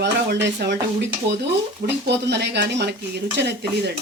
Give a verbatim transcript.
ఇవాళ వండేసామంటే ఉడికిపోదు ఉడికిపోతుందనే కానీ మనకి రుచి అనేది తెలియదండి.